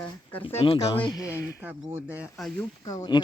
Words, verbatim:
Корсетка ну, да. легенька буде, а юбка от